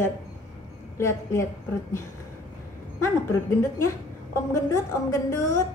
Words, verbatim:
Lihat, lihat, lihat perutnya. Mana perut gendutnya? Om gendut, om gendut.